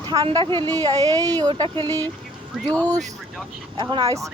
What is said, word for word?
ঠান্ডা খেলি, এই ওটা খেলি, জুস, এখন আইস